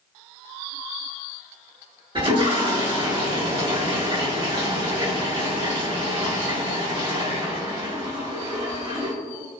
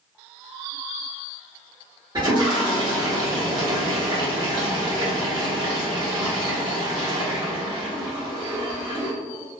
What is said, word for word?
(no speech)